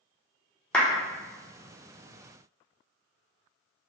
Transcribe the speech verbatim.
(no speech)